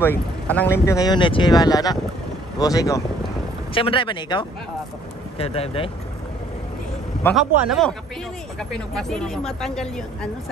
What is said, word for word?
Boy, anong limpyo ngayon eh, sige wala na. Bosay ko. Siya man drive ba ni ikaw? Siya drive day? Manghabuan na mo? Pagkapinog paso na mo. Hindi matanggal yung ano